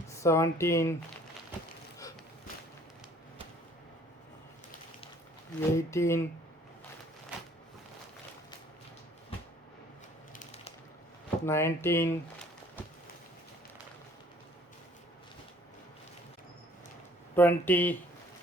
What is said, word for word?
seventeen, eighteen, nineteen, twenty,